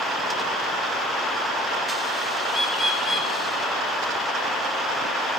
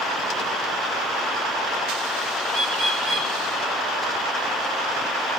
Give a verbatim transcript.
(no speech)